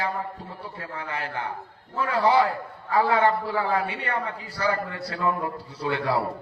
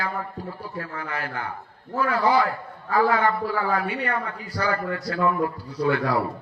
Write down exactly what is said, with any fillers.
আমার তোকে মানায় না, মনে হয় আল্লাহ রাব্বুল আলামিন আমাকে ইশারা করেছেন অন্যত্র চলে যাও।